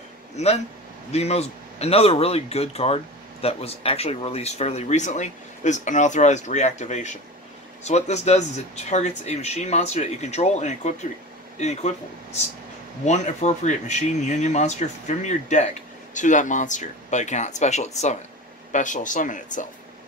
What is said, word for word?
And then the most another really good card that was actually released fairly recently is Unauthorized Reactivation. So what this does is it targets a machine monster that you control and equip and equips one appropriate machine union monster from your deck to that monster, but it cannot special summon special summon itself.